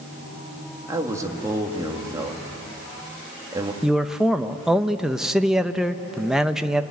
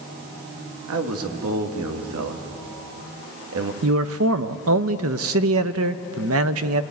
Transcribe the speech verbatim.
I was a bold young fellow. And you were formal only to the city editor, the managing editor,